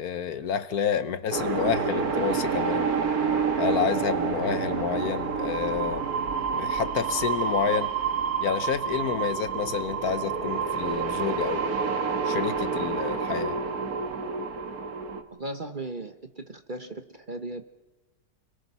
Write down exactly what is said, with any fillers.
آه، الأخلاق من حيث المؤهل الدراسي كمان. هل عايزها بمؤهل معين، آه، حتى في سن معين؟ يعني شايف ايه المميزات مثلا اللي انت عايزها تكون في الزوجة او شريكة ال- الحياة؟ والله يا صاحبي، حتة اختيار شريكة الحياة ديت